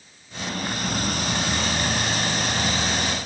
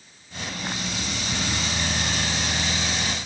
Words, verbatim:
(no speech)